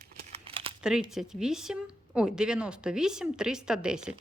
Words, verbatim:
тридцять вісім, ой, дев'яносто вісім триста десять.